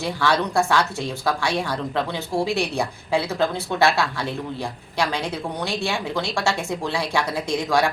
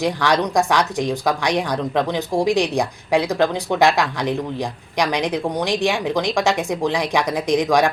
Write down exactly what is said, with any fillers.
हारून का साथ चाहिए, उसका भाई है हारून, प्रभु ने उसको वो भी दे दिया। पहले तो प्रभु ने उसको डांटा, हालेलुया, क्या मैंने तेरे को मुंह नहीं दिया है, मेरे को नहीं पता कैसे बोलना है, क्या करना है, तेरे द्वारा